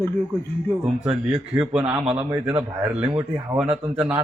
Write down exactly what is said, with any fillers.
तुमचं लेख हे पण आम्हाला माहिती आहे ना, बाहेर लय मोठी हवा ना तुमच्या नात